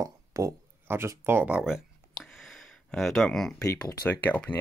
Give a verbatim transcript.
but I just thought about it. I uh, don't want people to get up in the